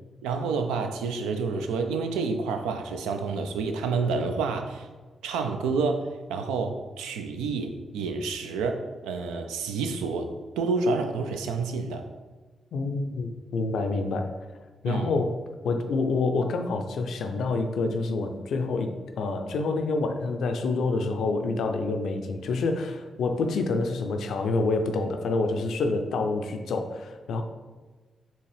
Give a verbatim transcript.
然后的话，其实就是说，因为这一块儿话是相通的，所以他们文化、唱歌，然后曲艺、饮食，嗯，习俗多多少少都是相近的。嗯，明白明白。然嗯后我我我我刚好就想到一个，就是我最后一呃最后那天晚上在苏州的时候，我遇到的一个美景，就是我不记得那是什么桥，因为我也不懂的，反正我就是顺着道路去走，然后